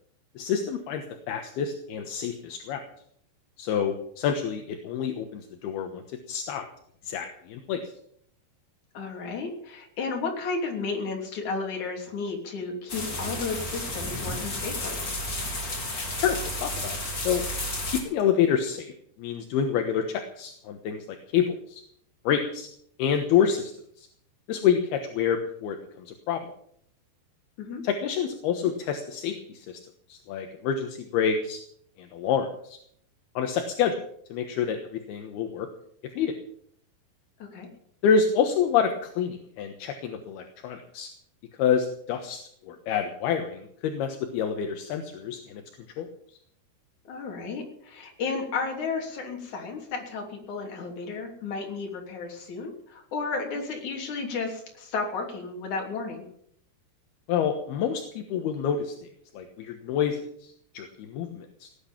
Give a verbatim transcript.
The system finds the fastest and safest route. So essentially, it only opens the door once it's stopped exactly in place. All right. And what kind of maintenance do elevators need to keep all those systems working safely? Sure, let's talk about it. So, keeping elevators safe means doing regular checks on things like cables, brakes, and door systems. This way, you catch wear before it becomes a problem. Hmm. Technicians also test the safety systems like emergency brakes and alarms on a set schedule to make sure that everything will work if needed. Okay. There's also a lot of cleaning and checking of the electronics because dust or bad wiring could mess with the elevator's sensors and its controls. All right. And are there certain signs that tell people an elevator might need repairs soon? Or does it usually just stop working without warning? Well, most people will notice things like weird noises, jerky movements,